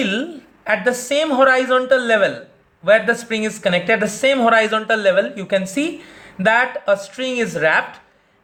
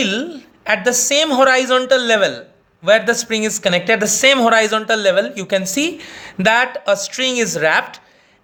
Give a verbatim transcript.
at the same horizontal level where the spring is connected, at the same horizontal level, you can see that a string is wrapped,